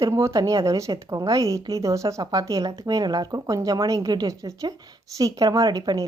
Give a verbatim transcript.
திரும்பவும் தண்ணி அதோடய சேர்த்துக்கோங்க. இது இட்லி, தோசை, சப்பாத்தி எல்லாத்துக்குமே நல்லாயிருக்கும். கொஞ்சமான இன்க்ரீடியன்ட்ஸ் வச்சு சீக்கிரமாக ரெடி பண்ணி